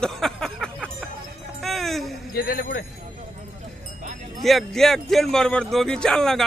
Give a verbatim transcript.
देख देख तीन बरोबर दोघी चालना